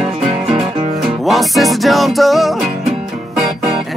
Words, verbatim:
One sister jumped up